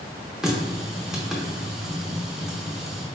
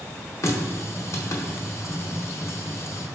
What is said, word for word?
(no speech)